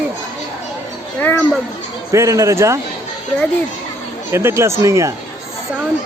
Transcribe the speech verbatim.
பேர் என்ன ராஜா? பிரதீப். எந்த கிளாஸ் நீங்க? செவன்த்.